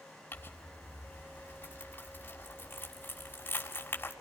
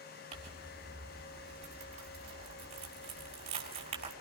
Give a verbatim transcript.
(no speech)